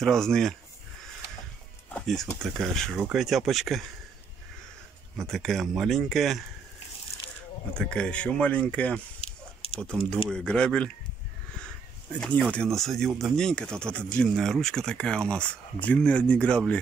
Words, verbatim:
разные. Есть вот такая широкая тяпочка, вот такая маленькая, вот такая еще маленькая, потом двое грабель. Одни вот я насадил давненько, тут вот длинная ручка такая у нас, длинные одни грабли.